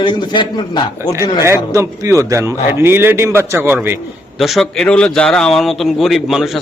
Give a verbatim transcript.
কিন্তু ফ্যাটমেন্ট না, একদম পিওর দেন, নীলে ডিম বাচ্চা করবে। দর্শক, এটা হলো যারা আমার মতন গরিব মানুষ